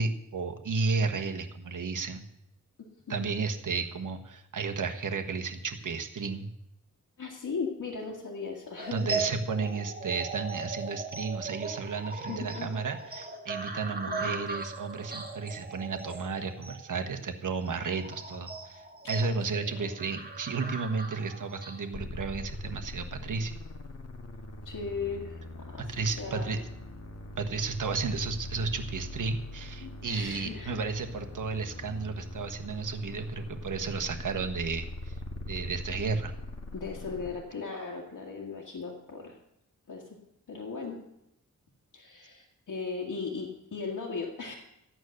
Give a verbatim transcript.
o I R L, como le dicen. También este, como hay otra jerga que le dicen chupe string, Ah, sí, mira, no sabía eso. donde se ponen, este, están haciendo stream, o sea, ellos hablando frente a la cámara e invitan a mujeres, hombres y mujeres y se ponen a tomar y a conversar y a hacer bromas, retos, todo. A eso se considera chupe string. Y últimamente el que ha estado bastante involucrado en ese tema ha sido Patricio. Sí, o Patricio, sea, Patricio, Patricio estaba haciendo esos, esos chupi string y me parece por todo el escándalo que estaba haciendo en esos videos, creo que por eso lo sacaron de, de, de esta guerra. de esa manera, claro, claro, me imagino por, por eso. Pero bueno, eh, y, y, y el novio.